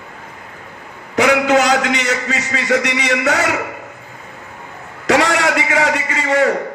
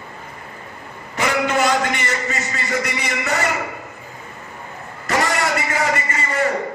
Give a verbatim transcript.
પરંતુ આજની એકવીસમી સદીની અંદર તમારા દીકરા દીકરીઓ